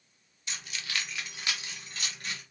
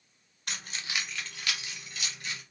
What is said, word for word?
(no speech)